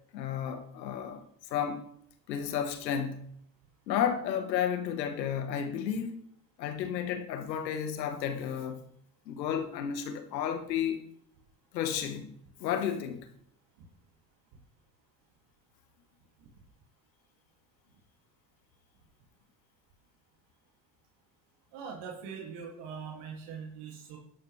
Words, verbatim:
uh, uh, from places of strength, not uh, private to that. Uh, I believe ultimate advantages of that uh, goal and should all be pursued. What do you think? Uh, the field you uh, mentioned is so